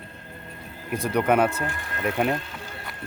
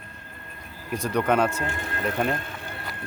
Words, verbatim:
কিছু দোকান আছে আর এখানে